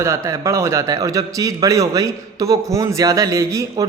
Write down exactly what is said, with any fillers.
हो जाता है, बड़ा हो जाता है, और जब चीज़ बड़ी हो गई तो वो खून ज़्यादा लेगी और